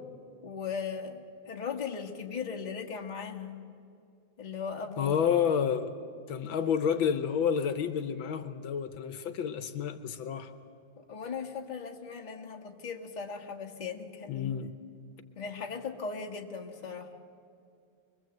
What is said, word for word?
والراجل الكبير اللي رجع معاها، اللي هو ابو. اه، كان ابو الراجل اللي هو الغريب اللي معاهم دوت، انا مش فاكر الاسماء بصراحة. وانا مش فاكره الاسماء لانها بتطير بصراحه، بس يعني كان امم. من الحاجات القويه جدا بصراحه.